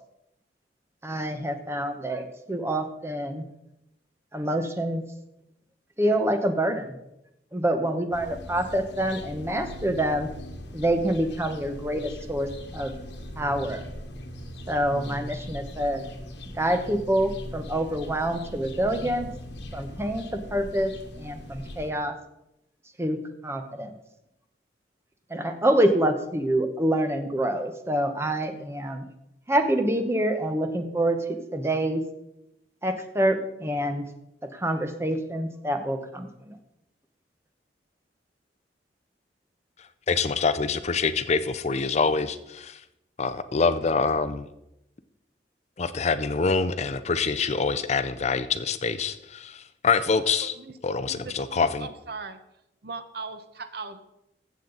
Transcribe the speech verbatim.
I have found that too often emotions feel like a burden. But when we learn to process them and master them, they can become your greatest source of power. So my mission is to guide people from overwhelm to resilience, from pain to purpose, and from chaos to confidence. And I always love to learn and grow. So I am happy to be here and looking forward to today's excerpt and the conversations that will come from it. Thanks so much, Doctor Lisa. Appreciate you. Grateful for you as always. Uh, love the um, love to have you in the room, and appreciate you always adding value to the space. All right, folks. Hold on one second. I'm still coughing. I'm sorry. I was, I was